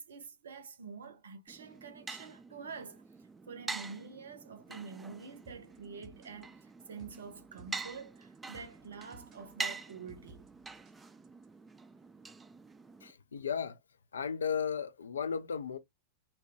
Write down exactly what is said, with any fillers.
is a small action connection to us for a many years of the memories that create a sense of comfort that lasts of the whole day. Yeah, and uh, one of the most